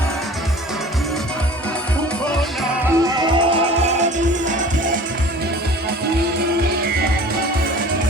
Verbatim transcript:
(no speech)